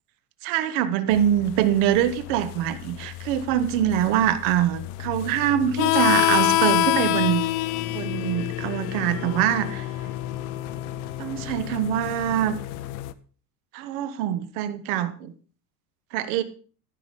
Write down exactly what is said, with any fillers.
ใช่ค่ะ มันเป็น เป็นเนื้อเรื่องที่แปลกใหม่ คือความจริงแล้วอะ อ่า เขาห้ามที่จะเอาสเปิร์มขึ้นไปบน บนอวกาศ แต่ว่า ต้องใช้คำว่า พ่อของแฟนเก่า พระเอก